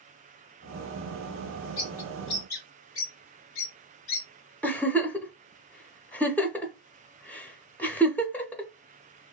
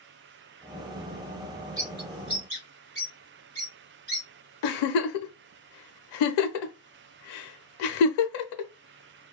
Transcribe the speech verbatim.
(no speech)